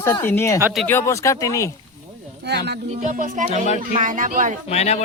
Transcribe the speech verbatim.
তিনি। আৰু তৃতীয় পুৰস্কাৰ তিনি। মাইনা